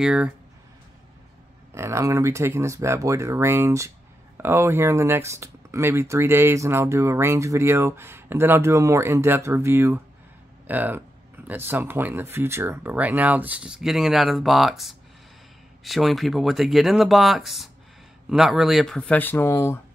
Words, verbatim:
here. And I'm going to be taking this bad boy to the range, oh, here in the next maybe three days, and I'll do a range video, and then I'll do a more in-depth review uh, at some point in the future. But right now, it's just getting it out of the box, showing people what they get in the box. Not really a professional